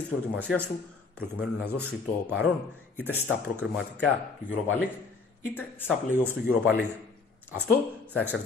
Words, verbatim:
την προετοιμασία σου προκειμένου να δώσει το παρόν είτε στα προκριματικά του Europa League είτε στα play-off του Europa League. Αυτό θα εξαρτηθεί